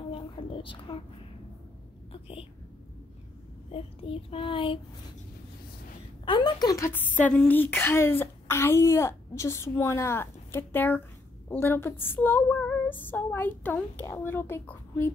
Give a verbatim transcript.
I want to cut this car. Okay. fifty-five. I'm not gonna put seventy because I just wanna get there a little bit slower so I don't get a little bit creepy.